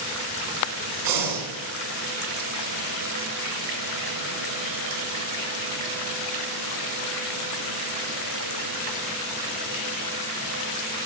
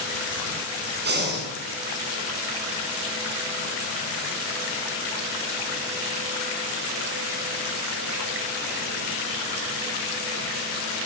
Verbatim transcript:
(no speech)